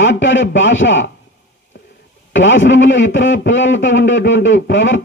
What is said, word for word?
మాట్లాడే భాష, class room లో ఇతర పిల్లలతో ఉండేటువంటి ప్రవర్తన